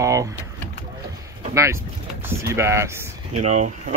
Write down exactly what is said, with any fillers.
Oh, nice sea bass, you know.